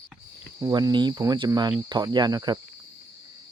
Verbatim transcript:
วันนี้ผมก็จะมาถอนหญ้านะครับ